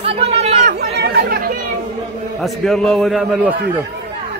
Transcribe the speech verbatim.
حسبي الله ونعم الوكيل.